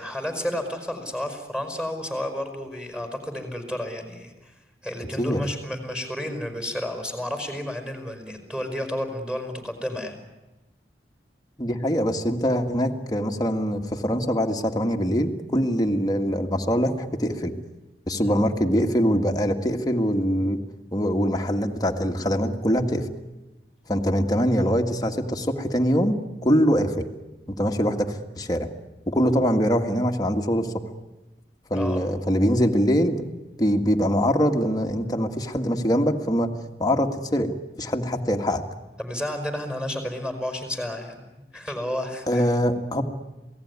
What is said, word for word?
حالات سرقة بتحصل سواء في فرنسا وسواء برضو بأعتقد إنجلترا يعني. الاتنين دول مش م- مشهورين بالسرقة، بس ما أعرفش ليه، مع إن الم- الدول دي يعتبر من الدول المتقدمة يعني. دي حقيقة، بس انت هناك مثلا في فرنسا بعد الساعة تمانية بالليل كل ال- ال- المصالح بتقفل. السوبر ماركت بيقفل والبقالة بتقفل وال- والمحلات بتاعت الخدمات كلها بتقفل. فانت من تمانية لغاية الساعة ستة الصبح تاني يوم كله قافل. انت ماشي لوحدك في الشارع، وكله طبعا بيروح ينام عشان عنده شغل الصبح. فال... اه. فاللي بينزل بالليل بي... بيبقى معرض، لان انت ما فيش حد ماشي جنبك، فمعرض تتسرق، مفيش حد حتى يلحقك. طب زي عندنا احنا هنا شغالين أربعة وعشرين ساعة يعني اللي هو آه